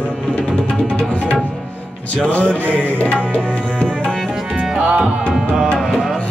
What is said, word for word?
जाने